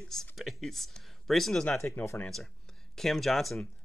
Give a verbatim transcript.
Space. Brayson does not take no for an answer. Cam Johnson